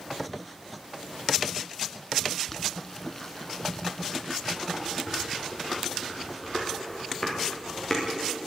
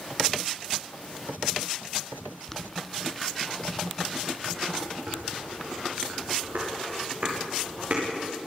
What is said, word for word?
(no speech)